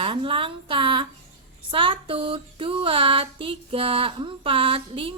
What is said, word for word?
langkah. Satu, dua, tiga, empat, lima.